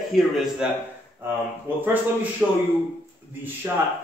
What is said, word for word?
here is that, um, well, first let me show you the shot